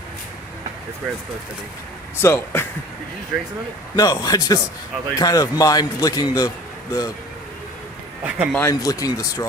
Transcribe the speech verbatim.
It's where it's supposed to be. So. Did you just drink some of it? No, I just oh, I kind of mimed licking the the. I mimed licking the straw.